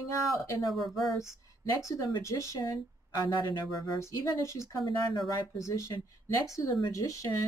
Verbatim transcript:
out in a reverse next to the Magician, uh, not in a reverse, even if she's coming out in the right position next to the Magician,